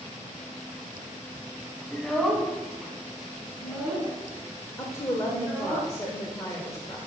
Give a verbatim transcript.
No? No? Up to eleven o'clock, certain attire is proper.